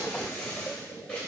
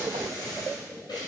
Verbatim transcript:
(no speech)